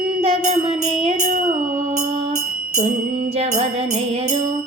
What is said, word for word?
ಕುಂದಗಮನೆಯರು ಕುಂಜವದನೆಯರು